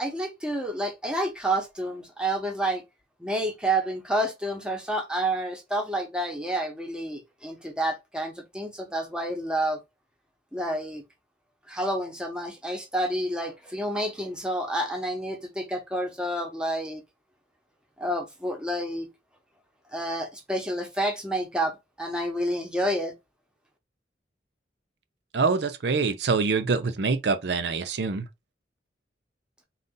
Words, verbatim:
I like to like I like costumes. I always like makeup and costumes or some or stuff like that. Yeah, I really into that kinds of things. So that's why I love like Halloween so much. I study like filmmaking, so I, and I need to take a course of like uh, for like uh, special effects makeup, and I really enjoy it. Oh, that's great. So you're good with makeup then, I assume.